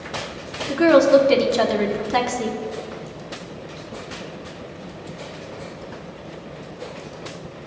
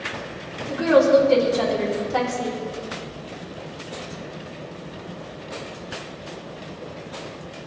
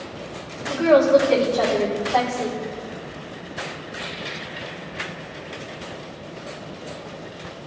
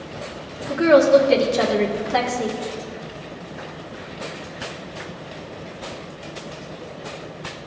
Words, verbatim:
The girls looked at each other in perplexity.